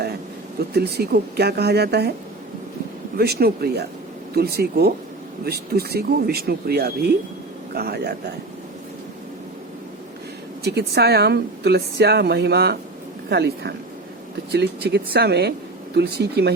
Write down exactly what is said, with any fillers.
है। तो तुलसी को क्या कहा जाता है? विष्णु प्रिया। तुलसी को तुलसी को विष्णु प्रिया भी कहा जाता है। चिकित्सायाम तुलस्या महिमा खाली स्थान। तो चिकित्सा में तुलसी की